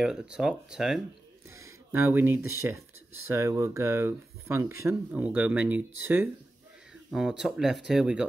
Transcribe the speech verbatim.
Here at the top, tone. Now we need the shift. So we'll go function and we'll go menu two. On the top left here we got